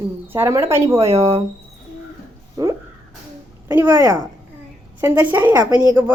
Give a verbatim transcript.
ശരമ്മയുടെ പനി പോയോ? പനി പോയോ? സന്തോഷായോ പനിയൊക്കെ?